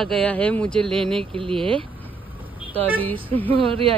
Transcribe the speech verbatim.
गया है मुझे लेने के लिए, तो अभी